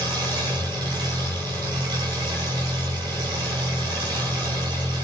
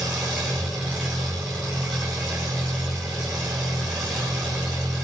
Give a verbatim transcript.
(no speech)